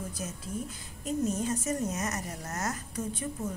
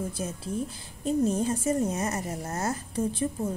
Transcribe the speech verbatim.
Jadi ini hasilnya adalah tujuh puluh